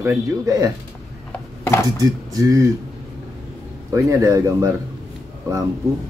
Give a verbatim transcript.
Keren juga ya. Oh, ini ada gambar lampu.